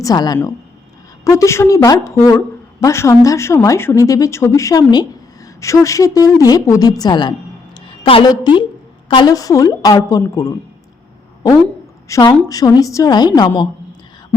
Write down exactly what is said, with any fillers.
চালানো। প্রতি শনিবার ভোর বা সন্ধ্যার সময় শনিদেবের ছবির সামনে সর্ষে তেল দিয়ে প্রদীপ জ্বালান, কালো তিল কালো ফুল অর্পণ করুন। ওম শং শনিশ্চরায় নমঃ।